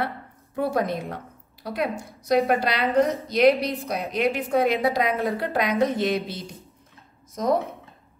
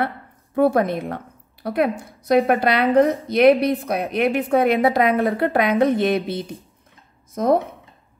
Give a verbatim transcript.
Prove பண்ணிடலாம். Okay, so இப்போ triangle AB square, AB square எந்த ட்ரையாங்கிள் இருக்குது? Triangle APD. ஸோ